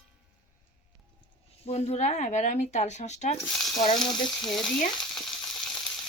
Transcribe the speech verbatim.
বন্ধুরা এবারে আমি তাল শাঁসটা কড়ার মধ্যে ছেড়ে দিয়ে